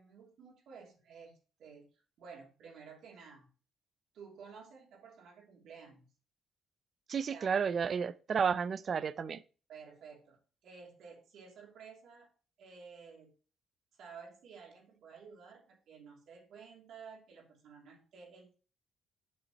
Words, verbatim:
Me gusta mucho eso. Este, bueno, primero que nada, tú conoces a esta persona que cumple años. Sí, sí, Ya, claro, ella, ella trabaja en nuestra área también. perfecto. Este, si es sorpresa, eh, ¿sabes si alguien te puede ayudar a que no se dé cuenta, que la persona no esté?